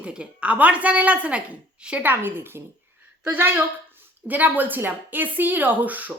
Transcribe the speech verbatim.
থেকে আবার চ্যানেল আছে নাকি সেটা আমি দেখিনি। তো যাই হোক, যেটা বলছিলাম এসি রহস্য,